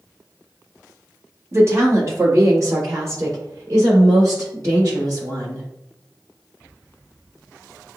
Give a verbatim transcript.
The talent for being sarcastic is a most dangerous one.